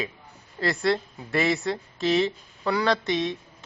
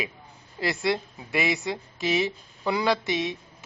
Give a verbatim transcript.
इस देश की उन्नति